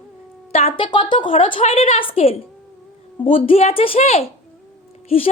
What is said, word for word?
তাতে কত খরচ হয় রে রাস্কেল? বুদ্ধি আছে সে?